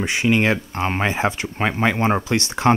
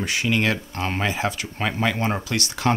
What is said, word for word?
machining it, um, might have to might, might want to replace the contact